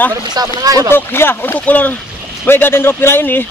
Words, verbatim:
Bersama dengan untuk ya untuk ular Wega Dendrophila ini